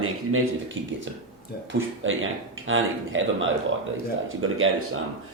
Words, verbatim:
Now, can you imagine if a kid gets a push, you know, can't even have a motorbike these yeah. days. You've got to go to some